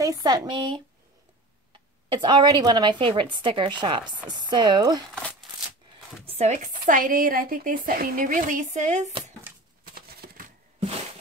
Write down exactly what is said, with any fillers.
they sent me. It's already one of my favorite sticker shops. So, so excited. I think they sent me new releases.